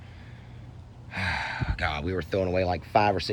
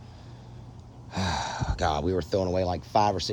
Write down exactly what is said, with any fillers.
God, we were throwing away like five or six